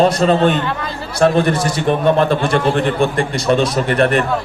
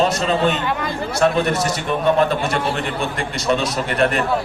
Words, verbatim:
রহস্যময়ী সার্বজনীন শ্রী গঙ্গা মাতা পূজা কমিটির প্রত্যেকটি সদস্যকে, যাদের